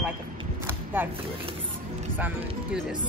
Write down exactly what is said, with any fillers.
like that cuties. So I'm gonna do this.